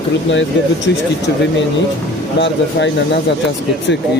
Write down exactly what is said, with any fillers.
Trudno jest go wyczyścić czy wymienić. Bardzo fajne na zaczasku cykli.